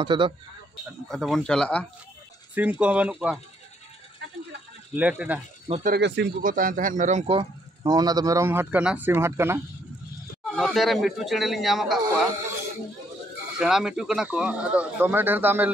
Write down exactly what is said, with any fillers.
ᱛᱮᱫᱚ ᱟᱫᱚ ᱵᱚᱱ ᱪᱟᱞᱟᱜᱼᱟ ᱥᱤᱢ ᱠᱚ ᱵᱟᱹᱱᱩᱜ ᱠᱚᱣᱟ ᱞᱮᱴ ᱮᱱᱟ ᱱᱚᱛᱮ ᱨᱮᱜᱮ ᱥᱤᱢ ᱠᱚᱠᱚ ᱛᱟᱦᱮᱱ ᱛᱟᱦᱮᱸᱫ ᱢᱮᱨᱚᱢ ᱠᱚ ᱱᱚᱜᱼᱚ ᱫᱚ ᱢᱮᱨᱚᱢ ᱦᱟᱴ ᱠᱟᱱᱟ ᱥᱤᱢ ᱦᱟᱴ ᱠᱟᱱᱟ ᱱᱚᱛᱮ ᱨᱮ ᱢᱤᱴᱩ ᱪᱮᱬᱮ ᱞᱤᱧ ᱧᱟᱢ ᱟᱠᱟᱫ ᱠᱚᱣᱟ ᱥᱮᱬᱟ ᱢᱤᱴᱩ ᱠᱟᱱᱟ ᱠᱚ ᱟᱫᱚ ᱫᱚᱢᱮ ᱰᱷᱮᱨ ᱫᱟᱢᱮ